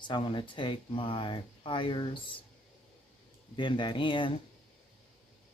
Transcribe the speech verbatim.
So I'm going to take my pliers, bend that in,